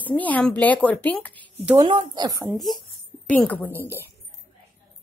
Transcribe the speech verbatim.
इसमें हम ब्लैक और पिंक दोनों फंदे पिंक बुनेंगे।